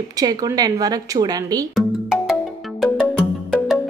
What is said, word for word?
Skip చేయకుండా end వరకు చూడండి.